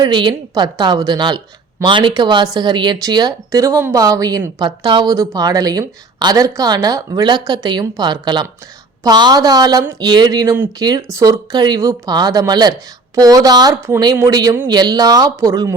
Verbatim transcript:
திருவழியின் பத்தாவது நாள் மாணிக்கவாசகர் இயற்றிய திருவம்பாவையின் பத்தாவது பாடலையும் அதற்கான விளக்கத்தையும் பார்க்கலாம். பாதாளம் ஏழினும் கீழ் சொற்கழிவு பாதமலர் போதார் புனைமுடியும் எல்லா பொருள்